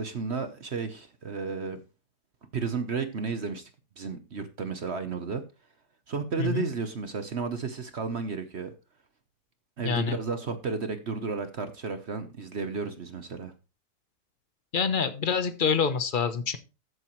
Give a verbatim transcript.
Arkadaşımla şey e, Prison Break mi ne izlemiştik bizim yurtta mesela aynı odada. Hı Sohbet de hı. izliyorsun mesela. Sinemada sessiz kalman gerekiyor. Evde Yani biraz daha sohbet ederek, durdurarak, tartışarak falan izleyebiliyoruz biz mesela. yani birazcık da öyle olması lazım.